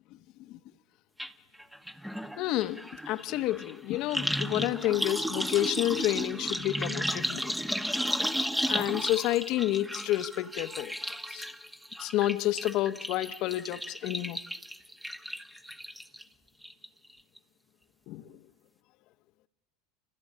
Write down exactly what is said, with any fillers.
Hmm, absolutely. You know, what I think is vocational training should be purposeful, and society needs to respect their career. It's not just about white collar jobs anymore.